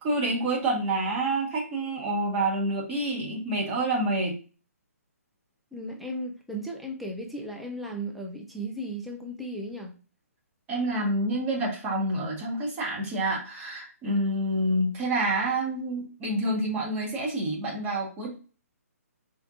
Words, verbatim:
Cứ đến cuối tuần là khách ồ vào lần lượt ý, mệt ơi là mệt. Là em lần trước em kể với chị là em làm ở vị trí gì trong công ty ấy nhỉ? Em làm nhân viên đặt phòng ở trong khách sạn chị ạ. Ừm, thế là bình thường thì mọi người sẽ chỉ bận vào cuối